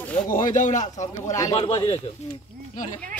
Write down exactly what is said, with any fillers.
Ogo hoy daw na, sabi ko pala. Bar ba dito? No.